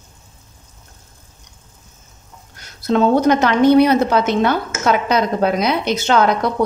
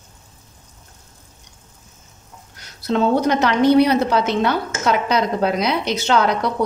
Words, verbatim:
So நம்ம ஊற்றின தண்ணியுமே வந்து பார்த்திங்கன்னா கரெக்டாக இருக்குது பாருங்கள். எக்ஸ்ட்ரா அரை கப்